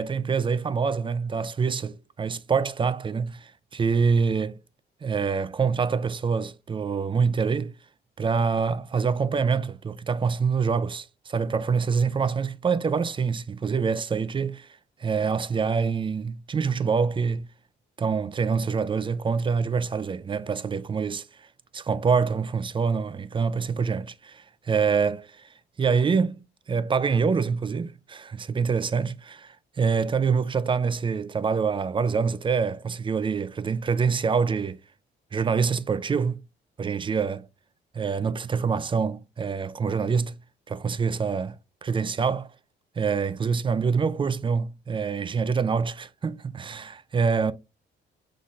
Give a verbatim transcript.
Tem uma empresa aí famosa, né, da Suíça, a Sport Data, né, que é, contrata pessoas do mundo inteiro aí para fazer o acompanhamento do que está acontecendo nos jogos, sabe, para fornecer essas informações que podem ter vários fins, inclusive essas aí de é, auxiliar em times de futebol que estão treinando seus jogadores aí contra adversários aí, né, para saber como eles se comportam, como funcionam em campo e assim por diante. É, e aí, é, paga em euros, inclusive, isso é bem interessante. É, tem um amigo meu que já está nesse trabalho há vários anos, até conseguiu ali creden- credencial de jornalista esportivo. Hoje em dia, é, não precisa ter formação, é, como jornalista para conseguir essa credencial. É, inclusive, esse meu amigo do meu curso, meu, é engenharia aeronáutica.